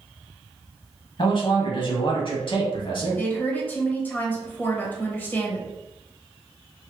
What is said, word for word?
How much longer does your water trip take, Professor? They'd heard it too many times before not to understand it.